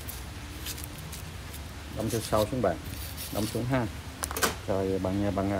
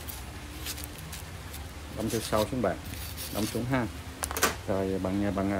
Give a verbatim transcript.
đâm theo sau xuống bạn, đâm xuống ha. Rồi bằng bằng